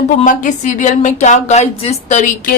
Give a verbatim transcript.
पुम्मा के सीरियल में क्या गाइस जिस तरीके